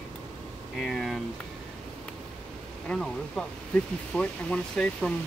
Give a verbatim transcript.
and I don't know, it was about fifty foot, I want to say, from